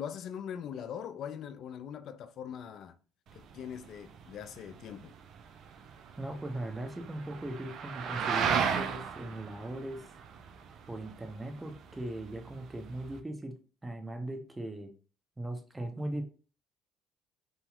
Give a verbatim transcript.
¿Lo haces en un emulador o hay en, el, o en alguna plataforma que tienes de, de hace tiempo? No, pues la verdad sí fue un poco difícil como conseguir emuladores por internet porque ya como que es muy difícil, además de que no, es muy difícil